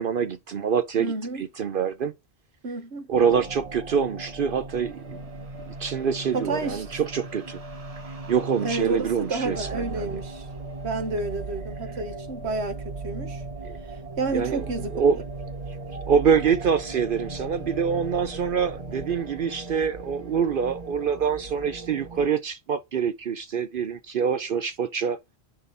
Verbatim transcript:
Adıyaman'a gittim, Malatya'ya Hı gittim, hı. eğitim verdim. Hı hı. Oralar çok kötü olmuştu. Hatay içinde şey diyorlar Hatay yani çok çok kötü. Yok olmuş, evet yerle bir orası olmuş daha da resmen yani. öyleymiş. Ben de öyle duydum. Hatay için bayağı kötüymüş. Yani Yani çok yazık o oluyor. o bölgeyi tavsiye ederim sana. Bir de ondan sonra dediğim gibi işte o Urla, Urla'dan sonra işte yukarıya çıkmak gerekiyor işte diyelim ki yavaş yavaş Foça,